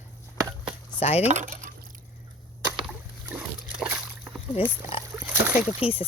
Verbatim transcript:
siding. What is that? Looks like a piece of